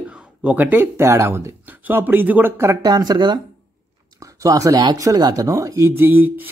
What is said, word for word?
ఒకటి తేడా ఉంది. సో అప్పుడు ఇది కూడా కరెక్ట్ ఆన్సర్ కదా. సో అసలు యాక్చువల్గా అతను ఈ